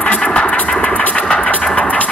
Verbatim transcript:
(no speech)